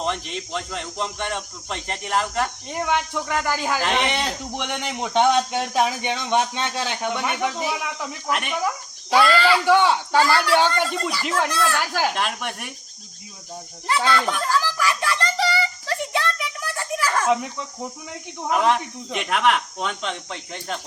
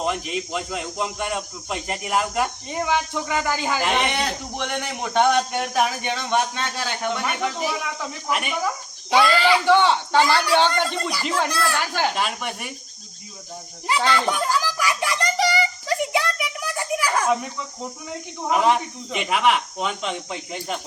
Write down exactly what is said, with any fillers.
જેવી પહોંચવા એવું કામ કર પૈસા થી લાવ કા એ વાત છોકરા તારી હાલ તું બોલે નહીં મોટા વાત કરતા અને જેનો વાત ના કરે ખબર નહીં પડતી તમે કોણ કરો તમે બંધો તમાર બે કશી બુદ્ધિ વની વધાર છે દાન પછી બુદ્ધિ વધાર છે કાઈ પાંચ દાદા તો પછી જા પેટમાં જતી રહે અમે કોઈ ખોટું નહીં કીધું હાલ કીધું છે જેઠાબા કોણ પૈસા